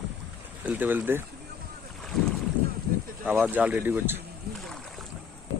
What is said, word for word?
ফেলতে ফেলতে আবার জাল রেডি করছে।